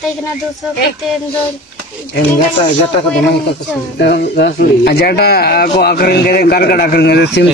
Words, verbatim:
এখানে দুশো তিন हजार टाका तो नहीं कर सकते हजार टाका को आकर कर कर आकर सिम